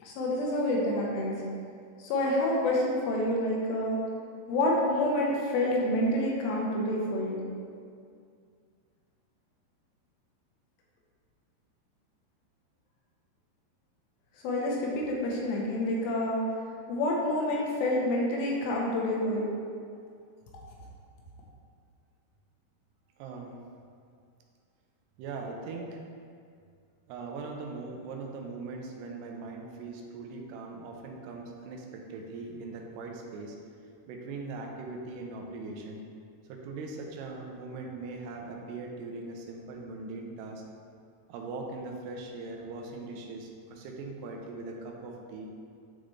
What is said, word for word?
So this is how it happens. So I have a question for you, like, uh, what moment felt mentally calm today for you? So I just repeat the question again, like, uh, what moment felt mentally calm today for you? Um, yeah, I think uh, one of the mo- one of the moments when my mind feels truly calm often comes unexpectedly in the quiet space between the activity and obligation. So today, such a moment may have appeared during a simple mundane task, a walk in the fresh air, washing dishes, or sitting quietly with a cup of tea.